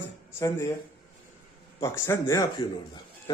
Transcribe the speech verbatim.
Sen de ye. Bak sen ne yapıyorsun orada?